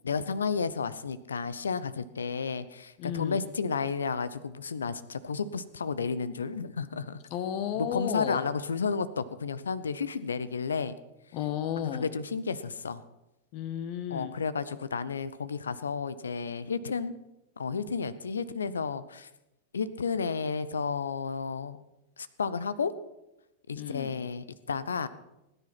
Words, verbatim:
내가 상하이에서 왔으니까 시안 갔을 때 그러니까 음. 도메스틱 라인이라 가지고 무슨 나 진짜 고속버스 타고 내리는 줄. 뭐 검사를 안 오, 하고 줄 서는 것도 없고 그냥 사람들이 휙휙 내리길래 어, 그게 좀 오, 신기했었어. 어, 음, 그래가지고 나는 거기 가서 이제 힐튼, 어, 힐튼이었지? 힐튼에서, 힐튼에서 숙박을 하고, 음, 이제 있다가